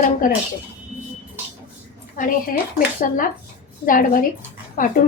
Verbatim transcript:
गरम करायचे आणि हे मिक्सरला जाड बारीक वाटून